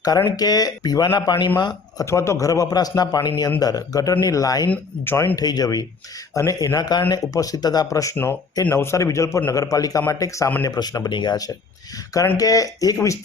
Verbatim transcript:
કારણ કે પીવાના પાણીમાં અથવા તો ઘર વપરાશના પાણીની અંદર ગટરની લાઇન જોઈન્ટ થઈ જવી અને એના કારણે ઉપસ્થિત થતા પ્રશ્નો એ નવસારી વિજલપોર નગરપાલિકા માટે એક સામાન્ય પ્રશ્ન બની ગયા છે. કારણ કે એક વિસ્તાર